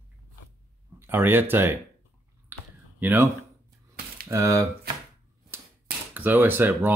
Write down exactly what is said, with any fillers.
Ariete. You know, because uh, I always say it wrong.